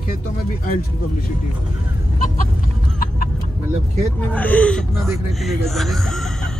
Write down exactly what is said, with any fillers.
खेतों में भी आइल्स की पब्लिसिटी हो, मतलब खेत में भी लोग सपना देख रहे थे जाने का।